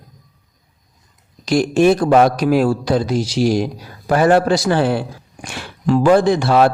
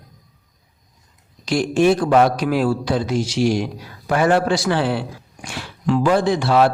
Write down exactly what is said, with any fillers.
के एक वाक्य में उत्तर दीजिए। पहला प्रश्न है, बद धातु